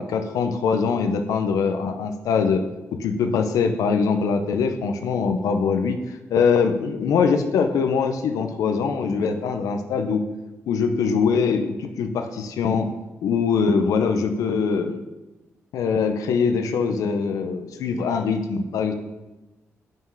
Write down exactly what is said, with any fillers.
quatre ans, trois ans et d'atteindre un un stade où tu peux passer, par exemple, à la télé, franchement, bravo à lui. Euh, moi, j'espère que moi aussi, dans trois ans, je vais atteindre un stade où, où je peux jouer toute une partition, où, euh, voilà, où je peux euh, créer des choses, euh, suivre un rythme. Par exemple,